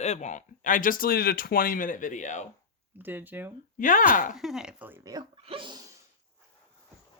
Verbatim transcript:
it won't. I just deleted a twenty minute video. Did you? Yeah. I believe you.